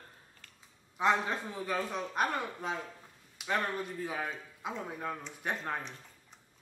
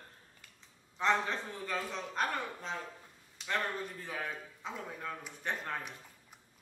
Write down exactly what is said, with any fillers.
I definitely would go. So I don't like ever really be like, I want McDonald's. That's nice.